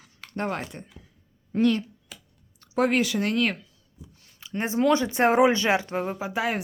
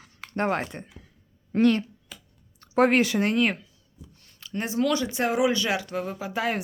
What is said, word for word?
Давайте. Ні. Повішений, ні. Не зможе, це роль жертви випадає.